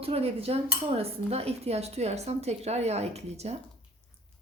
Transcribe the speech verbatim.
Kontrol edeceğim. Sonrasında ihtiyaç duyarsam tekrar yağ ekleyeceğim.